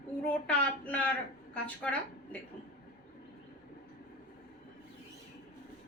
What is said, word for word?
পুরোটা আপনার কাজ করা, দেখুন